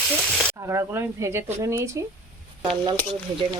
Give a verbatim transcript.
কাঁকড়াগুলো আমি ভেজে তুলে নিয়েছি, লাল লাল করে ভেজে নেব।